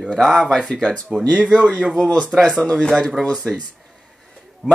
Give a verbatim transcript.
melhorar, vai ficar disponível e eu vou mostrar essa novidade para vocês.